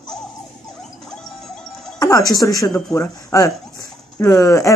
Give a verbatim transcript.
Ah no, ci sto riuscendo pure. Vabbè, eh,